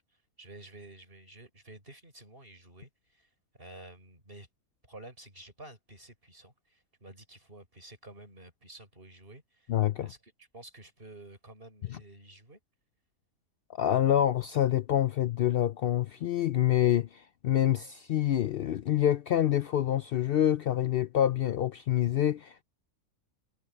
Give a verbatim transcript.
Je vais, je vais, je vais, je, je vais définitivement y jouer. Euh, mais le problème, c'est que j'ai pas un P C puissant. Tu m'as dit qu'il faut un P C quand même euh, puissant pour y jouer. D'accord. Est-ce que tu penses que je peux quand même euh, y jouer? Alors, ça dépend en fait de la config, mais même si euh, il n'y a qu'un défaut dans ce jeu, car il n'est pas bien optimisé,